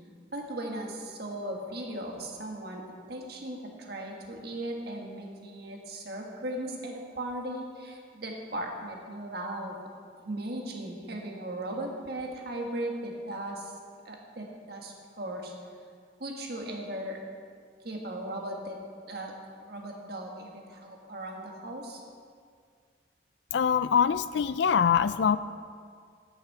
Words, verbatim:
But when I saw a video of someone attaching a tray to it and making it serve drinks at a party, that part made me laugh. Imagine having a robot pet hybrid that does uh, that does chores. Would you ever keep a robot that uh, robot dog if it help around the house? Um, honestly, yeah, as long